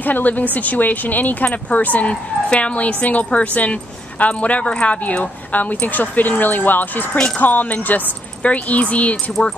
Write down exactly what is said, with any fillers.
kind of living situation, any kind of person, family, single person, um, whatever have you. Um, we think she'll fit in really well. She's pretty calm and just very easy to work